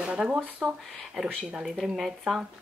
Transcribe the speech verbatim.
ad agosto, era uscita alle tre e mezza